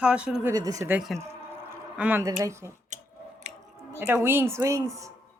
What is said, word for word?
খাওয়া শুরু করে দিয়েছে দেখেন আমাদের রাইখে। এটা উইংস উইংস